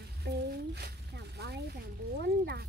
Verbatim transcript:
hai, làm ba, làm bốn, làm